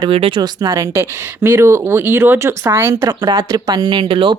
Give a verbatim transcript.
video చూస్తున్నారంటే మీరు ఈరోజు సాయంత్రం రాత్రి పన్నెండులో